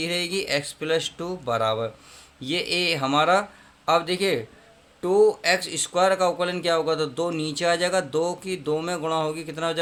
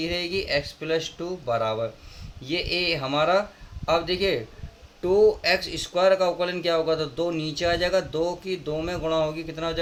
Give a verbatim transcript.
रहेगी x plus two बराबर ये ए हमारा। अब देखिए टू एक्स स्क्वायर का अवकलन क्या होगा, तो दो नीचे आ जाएगा, दो की दो में गुणा होगी, कितना हो जाएगा